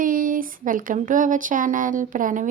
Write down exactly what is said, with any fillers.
welcome to our channel Pranavi